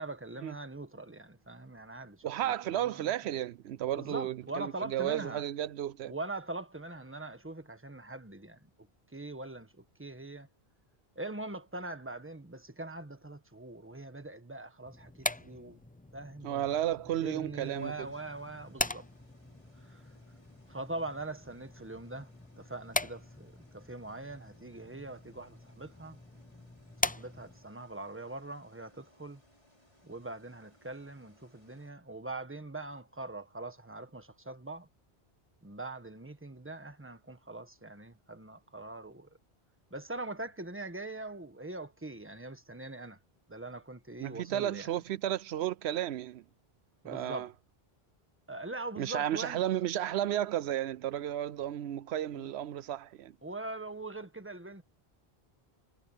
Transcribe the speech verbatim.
انا بكلمها نيوترال يعني، فاهم يعني عادي. وحقك في الاول وفي الاخر يعني، انت برضه بتتكلم في جواز وحاجه جد وبتاع. وانا طلبت منها ان انا اشوفك عشان نحدد يعني اوكي ولا مش اوكي. هي المهم اقتنعت بعدين، بس كان عدى ثلاث شهور وهي بدات بقى خلاص حكيت لي فاهم، وعلى الاقل كل يوم كلام كده و و بالظبط. فطبعا انا استنيت في اليوم ده، اتفقنا كده في كافيه معين، هتيجي هي وهتيجي واحده صاحبتها صاحبتها هتستناها بالعربيه بره وهي هتدخل، وبعدين هنتكلم ونشوف الدنيا، وبعدين بقى نقرر خلاص احنا عرفنا شخصيات بعض. بعد الميتنج ده احنا هنكون خلاص يعني خدنا قرار و... بس انا متاكد ان هي جايه وهي اوكي يعني، هي مستنياني انا، ده اللي انا كنت ايه في ثلاث شهور يعني. في ثلاث شهور كلام يعني ف... بالظبط. لا مش مش احلام مش احلام يقظه يعني، انت راجل برضه مقيم الامر صح يعني. وغير كده البنت